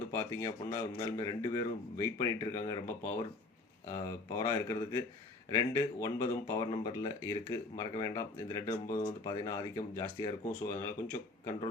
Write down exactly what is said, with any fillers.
பார்த்தீங்க அப்படின்னா உண்மையாலுமே ரெண்டு பேரும் வெயிட் பண்ணிகிட்டு இருக்காங்க. ரொம்ப பவர் பவராக இருக்கிறதுக்கு ரெண்டு ஒன்பதும் பவர் நம்பரில் இருக்குது. மறக்க வேண்டாம், இந்த ரெண்டு ஒன்பது வந்து பார்த்திங்கன்னா ஆதிக்கம் ஜாஸ்தியாக இருக்கும். ஸோ அதனால் கொஞ்சம் கண்ட்ரோல்